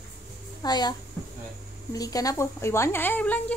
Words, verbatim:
Ayah, belikan apa? Eh, banyak eh belanja.